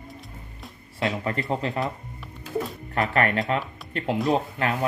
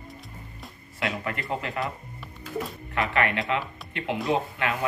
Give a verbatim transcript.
ใส่ลงไปที่ครกเลยครับขาไก่นะครับที่ผมลวกน้ำ